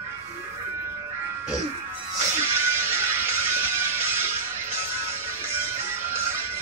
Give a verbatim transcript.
(no speech)